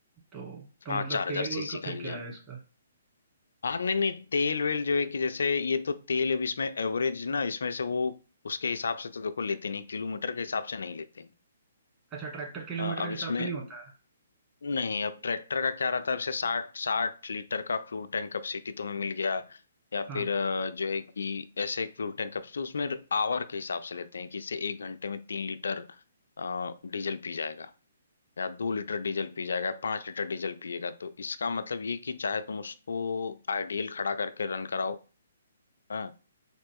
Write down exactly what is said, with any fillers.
तो तो हाँ, मतलब चार हजार तेल वेल का सीसी का क्या क्या इंजन। है इसका? हाँ, नहीं नहीं, तेल वेल जो है कि जैसे ये तो तेल अब इसमें एवरेज ना, इसमें से वो उसके हिसाब से तो देखो लेते नहीं, किलोमीटर के हिसाब से नहीं लेते। अच्छा, ट्रैक्टर अ, किलोमीटर के अब हिसाब से नहीं इसमें होता है? नहीं, अब ट्रैक्टर का क्या रहता है, जैसे साठ साठ लीटर का फ्यूल टैंक कैपेसिटी तुम्हें मिल गया, या फिर हाँ। अ, जो है कि ऐसे फ्यूल टैंक कैपेसिटी उसमें आवर के हिसाब से लेते हैं कि इससे एक घंटे में तीन लीटर अ, डीजल पी जाएगा, या दो लीटर डीजल पी जाएगा, या पांच लीटर डीजल पिएगा। तो इसका मतलब ये कि चाहे तुम उसको आइडियल खड़ा करके रन कराओ, हाँ,